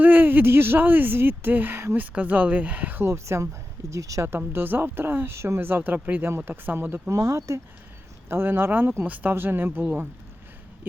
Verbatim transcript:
Коли від'їжджали звідти, ми сказали хлопцям і дівчатам до завтра, що ми завтра прийдемо так само допомагати, але на ранок моста вже не було.